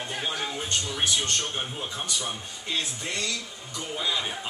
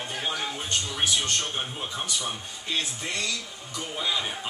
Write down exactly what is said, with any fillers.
The one in which Mauricio Shogun Rua comes from is they go at it.